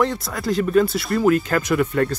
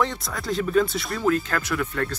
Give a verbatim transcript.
Neue zeitliche begrenzte Spielmodi Capture the Flag ist